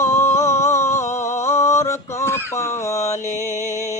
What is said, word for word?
কপালে